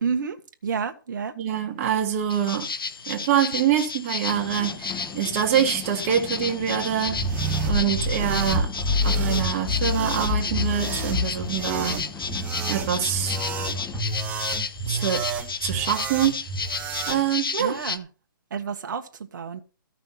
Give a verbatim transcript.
Mhm. Ja, ja. Ja, also erstmal für die nächsten paar Jahre ist, dass ich das Geld verdienen werde und er auf einer Firma arbeiten wird und versuchen da etwas zu, zu schaffen. Äh, ja. Ja, etwas aufzubauen.